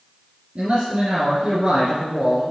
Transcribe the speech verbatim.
In less than an hour he arrived at the wall